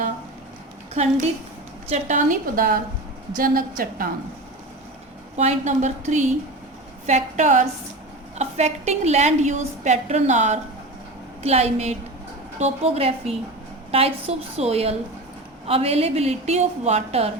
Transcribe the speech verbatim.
खंडित चट्टानी पदार्थ जनक चट्टान। Point number three, factors affecting land use pattern are climate, topography, types of soil, availability of water,